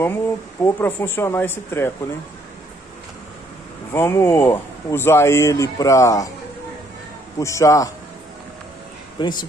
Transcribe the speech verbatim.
Vamos pôr para funcionar esse treco, né? Vamos usar ele para puxar principalmente